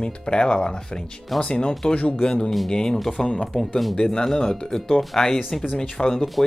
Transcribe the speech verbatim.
para ela lá na frente. Então assim, não tô julgando ninguém, não tô falando, apontando o dedo, não, não, eu tô, eu tô aí simplesmente falando coisas